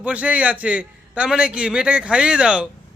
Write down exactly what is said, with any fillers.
বসেই আছে, তার মানে কি মেয়েটাকে খাইয়ে দাও।